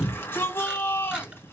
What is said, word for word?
Come on!